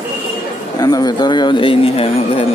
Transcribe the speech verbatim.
Anak betul kau ini hai.